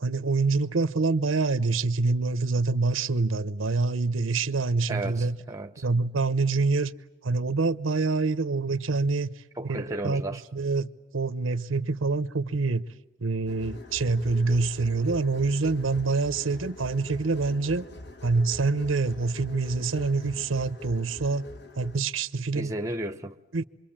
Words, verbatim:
Hani oyunculuklar falan bayağı iyiydi. İşte Cillian Murphy zaten başrolde. Hani bayağı iyiydi. Eşi de aynı şekilde. Evet, evet. Robert Downey Junior Hani o da bayağı iyiydi. Oradaki hani Çok kaliteli oyuncular. e, o nefreti falan çok iyi e, şey yapıyordu, gösteriyordu. Hani o yüzden ben bayağı sevdim. Aynı şekilde bence hani sen de o filmi izlesen hani üç saat de olsa yaklaşık işte film İzlenir diyorsun.